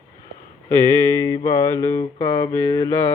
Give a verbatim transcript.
এই বালুকা বেলা